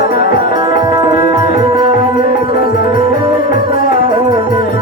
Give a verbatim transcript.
(no speech)